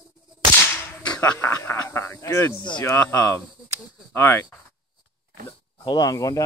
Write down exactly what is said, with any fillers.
Good job. All right. Hold on, I'm going down.